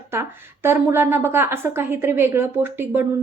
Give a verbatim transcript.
शकता. तर मुलांना बघा असं काहीतरी वेगळं पौष्टिक बनवून